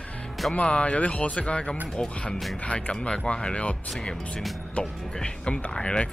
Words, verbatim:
咁啊，有啲可惜啦。咁我行程太緊密嘅關係呢，我星期五先到嘅。咁但係呢，